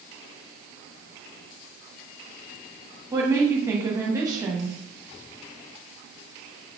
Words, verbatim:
What made you think of ambition?